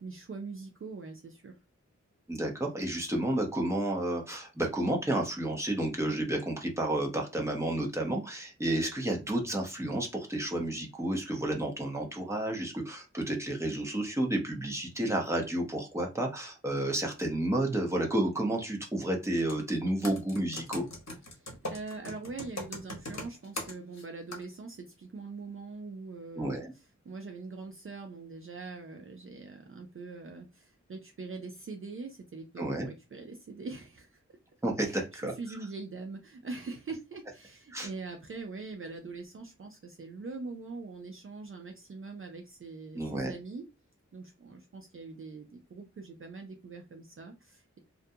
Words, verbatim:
Les choix musicaux, ouais, c'est sûr. D'accord et justement, bah, comment, heu, bah, comment tu es influencé donc, heu, j'ai bien compris par, heu, par ta maman notamment et est-ce qu'il y a d'autres influences pour tes choix musicaux? Est-ce que voilà dans ton entourage? Est-ce que peut-être les réseaux sociaux, des publicités, la radio pourquoi pas? Heu, certaines modes, voilà co comment tu trouverais tes, heu, tes nouveaux goûts musicaux? Heu, alors ouais, il y a eu d'autres influences. Je pense que bon, bah, l'adolescence, c'est typiquement le moment où, heu, Ouais. moi j'avais une grande sœur, donc déjà, heu, j'ai, heu, un peu, heu, récupéré des C D. C'était l'époque où on Ouais. récupérait des C D. Ouais, Je d'accord. suis une vieille dame. Et après, ouais, bah, l'adolescence, je pense que c'est le moment où on échange un maximum avec ses ses Ouais. amis. Donc je pen je pense qu'il y a eu des des groupes que j'ai pas mal découverts comme ça et